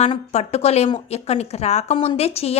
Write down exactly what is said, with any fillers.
మనం పట్టుకోలేము. ఇక్కడికి రాకముందే చెయ్య